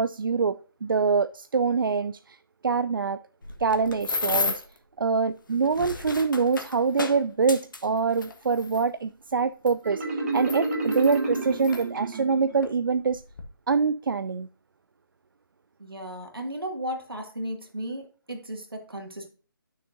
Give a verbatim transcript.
across Europe, the Stonehenge, Karnak, Kalane stones. Uh, no one fully knows how they were built or for what exact purpose, and yet their precision with astronomical event is uncanny. Yeah, and you know what fascinates me? It's just the consist.